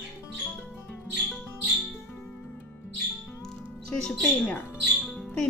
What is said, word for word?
这是背面，背